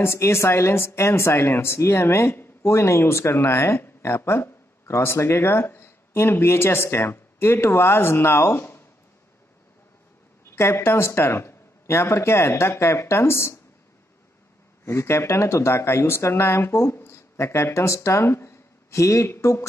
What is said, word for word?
A silence N silence, ये हमें कोई नहीं यूज करना है, यहाँ पर क्रॉस लगेगा। In B H S camp it was now captains turn, यहाँ पर क्या है, द कैप्टन्स, क्योंकि कैप्टन है तो द का यूज करना है हमको। The captains turn, he took